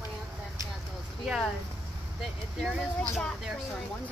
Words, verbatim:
plant that had those. Yeah. They, there no, is one over there, so I'm wondering.